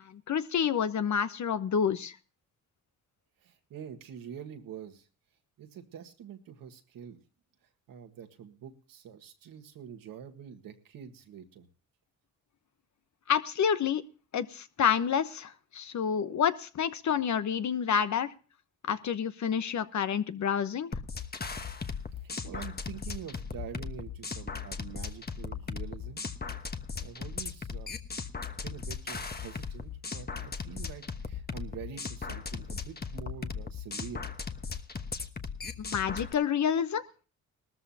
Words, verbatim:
And Christie was a master of those. Yeah, she really was. It's a testament to her skill uh, that her books are still so enjoyable decades later. Absolutely, it's timeless. So, what's next on your reading radar after you finish your current browsing? Well, I'm thinking of diving into some uh, magical realism. I've always uh, been a bit hesitant, but I feel like I'm ready for something a bit more uh, surreal. Magical realism?